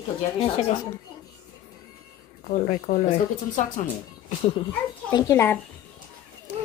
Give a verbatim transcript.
Color, color. Let's go get some socks on here. Thank you, lab.